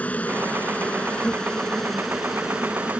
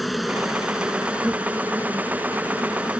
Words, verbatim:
(no speech)